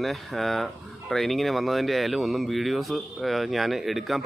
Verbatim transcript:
പിന്നെ ട്രെയിനിങ്ങിന് വന്നതിൻ്റെ ആയാലും ഒന്നും വീഡിയോസ് ഞാൻ എടുക്കാൻ